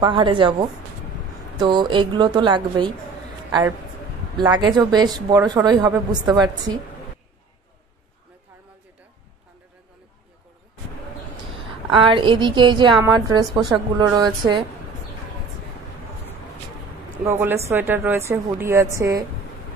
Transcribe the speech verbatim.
পাহাড়ে যাব, তো এগুলো তো লাগবেই। আর লাগেজও বেশ বড় সড়ই হবে বুঝতে পারছি। আর এদিকে যে আমার ড্রেস পোশাকগুলো রয়েছে, গগলের সোয়েটার রয়েছে, হুডি আছে,